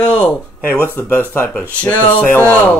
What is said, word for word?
Chill. Hey, what's the best type of ship to sail on?